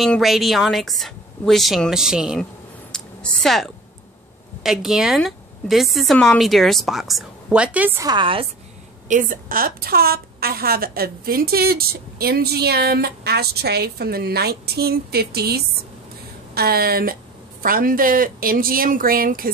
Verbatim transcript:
Radionics wishing machine. So again, this is a Mommy Dearest box. What this has is up top I have a vintage M G M ashtray from the nineteen fifties um, from the M G M Grand